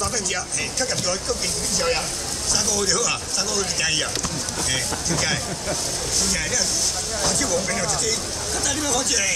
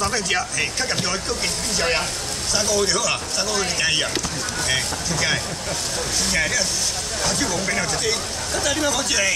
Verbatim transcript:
大顿食，嘿，较夹条个给你烧呀，三个月就好啊，三个月就惊伊啊，嘿，真惊诶，真惊诶，你啊，下手旁边有一个，较早你莫讲一个。